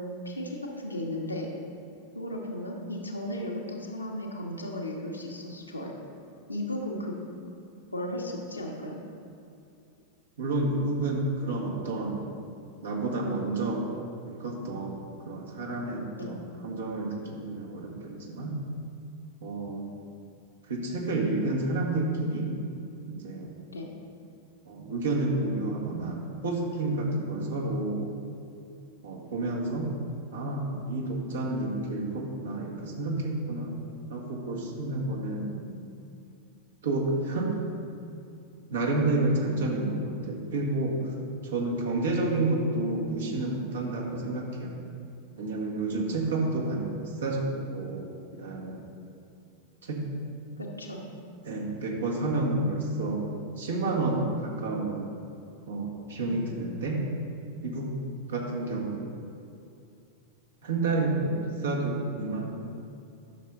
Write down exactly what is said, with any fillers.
필기 같은 게 있는데 그거를 보면 이 전에 읽었던 사람의 감정을 읽을 수 있어서 좋아요. 이 부분 그 뭘 할 수 없지 않나요? 물론 이 부분 그런 어떤 나보다 먼저 읽었던 그런 사람의 어떤 감정을 느끼기는 어렵겠지만, 어, 그 책을 읽은 사람들끼리 이제 네. 어, 의견을 공유하거나 포스팅 같은 걸 서로 어, 보면서 아, 이 독자는 이렇게 읽었구나, 이렇게 생각했구나 라고 볼 수 있는 거는 또 나름대로의 장점이 있는 것 같아요. 그리고 저는 경제적인 것도 무시는 못한다고 생각해요. 왜냐면 요즘 책값도 많이 비싸졌고, 그다음에 책 그렇죠. 네, 백 권 사면 벌써 십만 원 가까운 어, 비용이 드는데, 이북 같은 경우는 한 달에 비싸도 이만